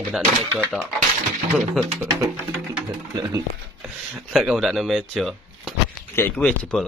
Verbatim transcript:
Budak ni meja tak? Nak kau budak ni meja. Kayak gue jebol.